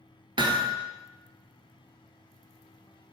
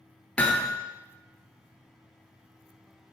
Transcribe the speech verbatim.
(no speech)